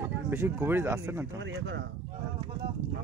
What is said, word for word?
বেশি গভীর আসছে না তো।